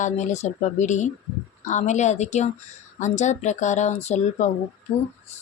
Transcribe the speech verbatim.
ಆದಮೇಲೆ ಸ್ವಲ್ಪ ಬಿಡಿ. ಆಮೇಲೆ ಅದಕ್ಕೆ ಅಂದಾಜು ಪ್ರಕಾರ ಒಂದು ಸ್ವಲ್ಪ ಉಪ್ಪು,